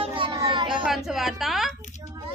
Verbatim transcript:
Johann Suwarto.